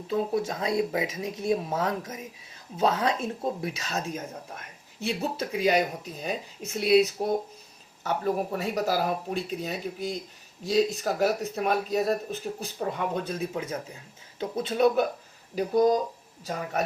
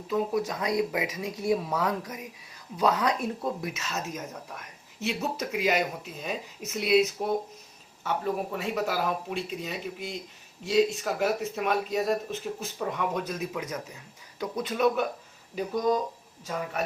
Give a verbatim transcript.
दूतों को जहाँ ये बैठने के लिए मांग करे वहाँ इनको बिठा दिया जाता है। ये गुप्त क्रियाएं होती हैं, इसलिए इसको आप लोगों को नहीं बता रहा हूँ पूरी क्रियाएं, क्योंकि ये इसका गलत इस्तेमाल किया जाए तो उसके कुछ प्रभाव बहुत जल्दी पड़ जाते हैं। तो कुछ लोग देखो जानकारी